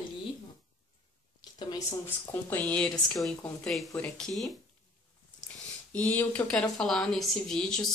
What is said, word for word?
ali, que também são os companheiros que eu encontrei por aqui. E o que eu quero falar nesse vídeo